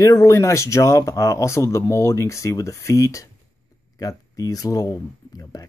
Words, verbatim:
Did a really nice job. Uh, also the mold, you can see with the feet. Got these little, you know, back